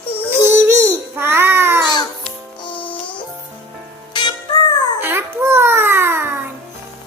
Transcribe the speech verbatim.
Kiwi. Wow.